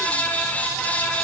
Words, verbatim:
(no speech)